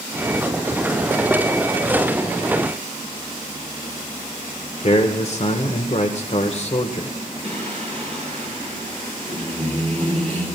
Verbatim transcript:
Here is the sun and bright stars soldier.